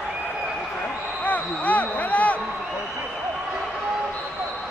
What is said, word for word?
You really want to confuse the culture?